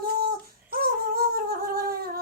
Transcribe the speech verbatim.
(no speech)